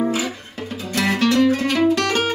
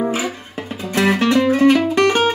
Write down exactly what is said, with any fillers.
(no speech)